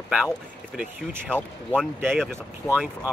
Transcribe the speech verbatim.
out. It's been a huge help. One day of just applying for